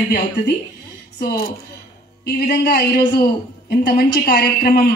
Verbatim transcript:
అవుతుంది. సో ఈ విధంగా ఈరోజు ఇంత మంచి కార్యక్రమం